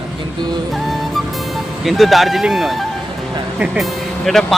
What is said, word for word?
কিন্তু কিন্তু দার্জিলিং নয়, এটা